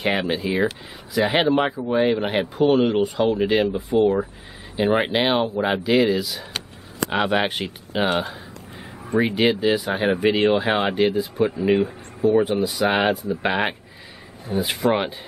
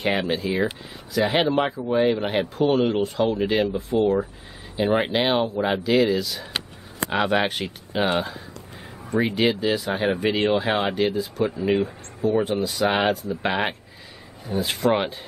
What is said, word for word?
cabinet here. See, I had the microwave and I had pool noodles holding it in before, and right now what I did is I've actually uh, redid this. I had a video of how I did this, put new boards on the sides and the back and this front,